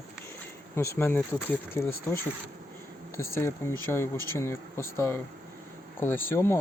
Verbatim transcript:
Ось в мене тут є такий листочок. Тобто це я помічаю вощину, яку поставив коли сьома.